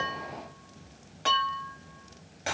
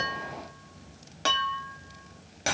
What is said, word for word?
(no speech)